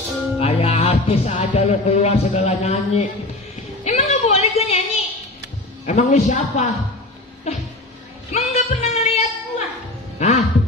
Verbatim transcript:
Kayak artis aja lo keluar segala nyanyi. Emang gak boleh gue nyanyi? Emang lu siapa? Emang gak pernah ngeliat gua? Hah?